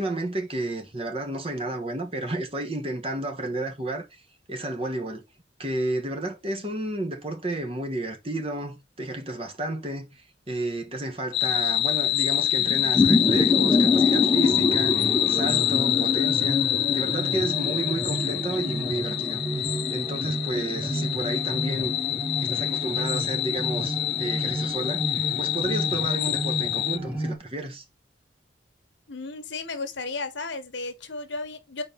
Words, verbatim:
Últimamente que la verdad no soy nada bueno, pero estoy intentando aprender a jugar, es al voleibol, que de verdad es un deporte muy divertido, te ejercitas bastante, eh, te hacen falta, bueno, digamos que entrenas reflejos, capacidad física, salto, potencia, de verdad que es muy, muy completo y muy divertido. Entonces, pues si por ahí también estás acostumbrado a hacer, digamos, eh, ejercicio sola, pues podrías probar un deporte en conjunto, si lo prefieres. Mm, sí, me gustaría, ¿sabes? De hecho, yo había, yo